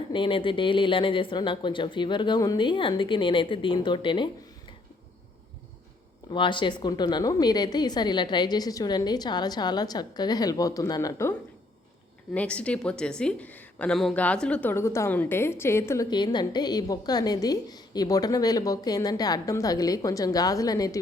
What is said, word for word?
నేనైతే డైలీ ఇలానే చేస్తున్నాను. నాకు కొంచెం ఫీవర్గా ఉంది, అందుకే నేనైతే దీంతోటేనే వాష్ చేసుకుంటున్నాను. మీరైతే ఈసారి ఇలా ట్రై చేసి చూడండి, చాలా చాలా చక్కగా హెల్ప్ అవుతుంది అన్నట్టు. నెక్స్ట్ టిప్ వచ్చేసి మనము గాజులు తొడుగుతూ ఉంటే చేతులకి ఏంటంటే ఈ బొక్క అనేది, ఈ బొటన వేలు బొక్క ఏంటంటే అడ్డం తగిలి కొంచెం గాజులు అనేటివి